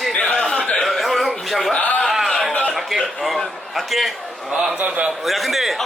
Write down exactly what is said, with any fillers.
형, 형 무시한 거야? 아, 갈게. 어, 갈게. 아, 감사합니다. 야, 근데